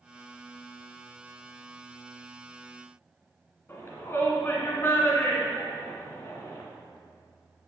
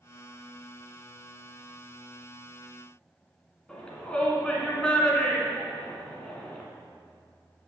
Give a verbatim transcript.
Holy humanity!